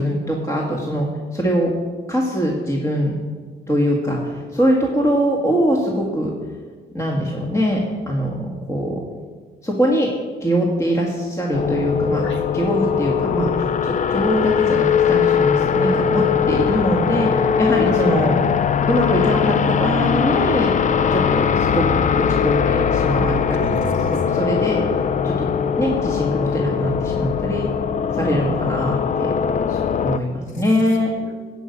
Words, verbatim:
分とか、あとその、それを課す自分というか、そういうところをすごく、なんでしょうね、あの、こう、そこに気負っていらっしゃるというか、まあ、気負うっていうか、まあ、ちょっと気負うだけじゃなくて、なんか持っているので、やはりその、うまくいかなかった場合に、ちょっとすごく落ち込んでしまわれたり、それで、ちょっとね、自信が持てなくなってしまったりされるのかなって思いますね。